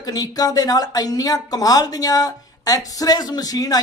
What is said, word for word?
ਤਕਨੀਕਾਂ ਦੇ ਨਾਲ ਇੰਨੀਆਂ ਕਮਾਲ ਦੀਆਂ ਐਕਸ-ਰੇਜ਼ ਮਸ਼ੀਨ